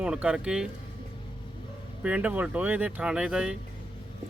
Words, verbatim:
ਹੋਣ ਕਰਕੇ ਪਿੰਡ ਵਲਟੋਏ ਦੇ ਥਾਣੇ ਦੇ